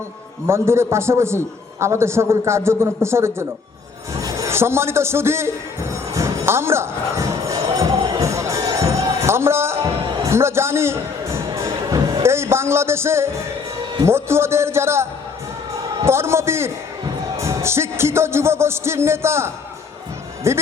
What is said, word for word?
মন্দিরের পাশাপাশি আমাদের সকল কার্যক্রম প্রসারের জন্য। সম্মানিত সুধী, আমরা আমরা আমরা জানি এই বাংলাদেশে মতুয়াদের যারা কর্মবীর শিক্ষিত যুবগোষ্ঠীর নেতা